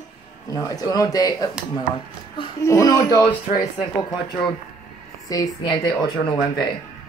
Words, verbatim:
No, it's uno de, oh my god. Uno, dos, tres, cinco, cuatro, seis, siete, ocho, nueve.